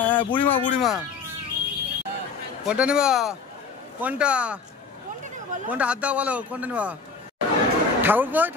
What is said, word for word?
হ্যাঁ বুড়িমা বুড়িমা কোনটা নেবা কোনটা কোনটা হাত দাও বলো কোনটা নেবা ঠাকুর কই